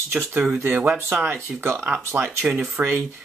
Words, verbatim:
just through their websites. You've got apps like Churn Your Free,